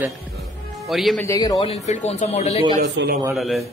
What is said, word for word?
और ये मिल जाएगी रॉयल एनफील्ड, कौन सा मॉडल है? दो हज़ार सोलह मॉडल है।